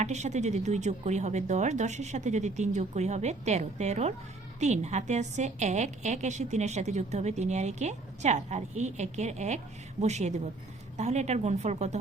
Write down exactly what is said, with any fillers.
আটের সাথে যদি দুই যোগ করি হবে দশ, দশের সাথে যদি তিন যোগ করি হবে তেরো, তেরোর তিন হাতে আছে এক, এক এসে তিনের সাথে যুক্ত হবে তিন আর একে চার, আর এই একের এক বসিয়ে দেব। তাহলে এটার গুণফল কত?